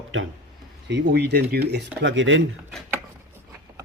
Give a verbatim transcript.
done. So all you then do is plug it in.